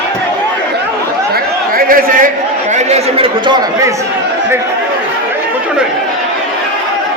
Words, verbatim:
దయచేసి దయచేసి మీరు కూర్చోవాలి ప్లీజ్ ప్లీజ్ కూర్చోండి.